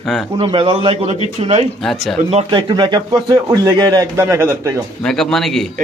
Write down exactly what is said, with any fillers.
কোনো মেলাল নাই, কোনো কিছু নাই। আচ্ছা, নটটা একটু মেকআপ করছে, ওই লেগে এটা একদম এক হাজার টাকা। মেকআপ মানে কি?